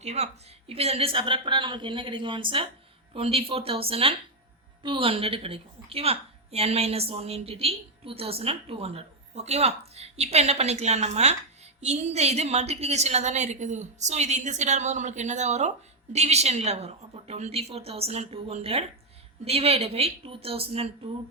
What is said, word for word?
ஓகேவா? இப்போ இதை ரெண்டு சப்ராக்ட் பண்ணால் நமக்கு என்ன கிடைக்கும் answer? Twenty four thousand and two hundred கிடைக்கும். ஓகேவா? என் minus one into D two thousand and two hundred. ஓகேவா? இப்போ என்ன பண்ணிக்கலாம், நம்ம இந்த இது மல்டிப்ளிகேஷனில் தானே இருக்குது. ஸோ இது இந்த சைடாக இருக்கும்போது நம்மளுக்கு என்ன தான் வரும்? டிவிஷனில் வரும். அப்போ twenty four thousand and two hundred divide by two thousand and two